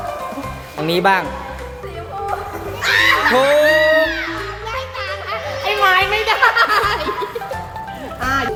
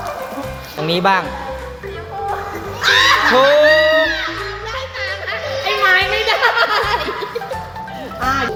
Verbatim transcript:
ตรงนี้บ้างถูกไอ้ไม้ไม่ได้